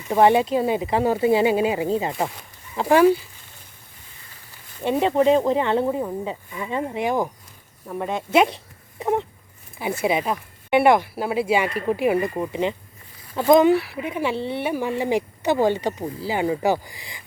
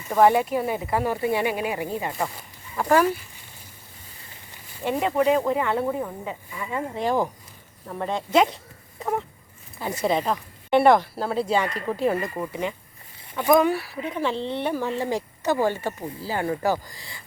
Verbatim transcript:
പാലൊക്കെ ഒന്ന് എടുക്കാൻ ഓർത്ത് ഞാൻ എങ്ങനെ ഇറങ്ങിയതാട്ടോ. അപ്പം എൻ്റെ കൂടെ ഒരാളും കൂടി ഉണ്ട്. ആരാന്നറിയാവോ? നമ്മുടെ ജാക്കി. കാണിച്ചു തരാം കേട്ടോ. വേണ്ടോ, നമ്മുടെ ജാക്കിക്കുട്ടിയുണ്ട് കൂട്ടിന്. അപ്പം ഇവിടെയൊക്കെ നല്ല നല്ല മെത്ത പോലത്തെ പുല്ലാണ് കേട്ടോ.